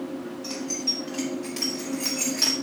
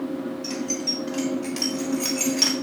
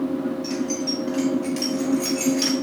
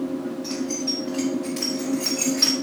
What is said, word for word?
(no speech)